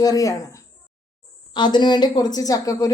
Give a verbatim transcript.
കറിയാണ്. അതിനുവേണ്ടി കുറച്ച് ചക്കക്കുരു